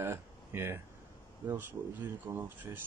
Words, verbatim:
Yeah. Yeah. What else? What was he gone off to?